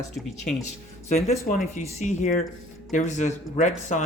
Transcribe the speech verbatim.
has to be changed. So in this one, if you see here, there is a red sign